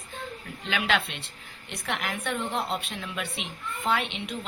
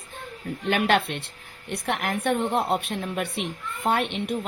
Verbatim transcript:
Lambda phase. इसका answer होगा option number C, five into